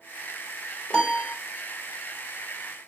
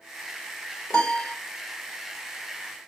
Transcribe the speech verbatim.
(no speech)